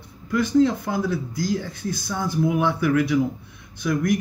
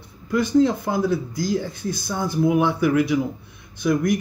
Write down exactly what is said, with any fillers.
Personally, I find that a D actually sounds more like the original. So we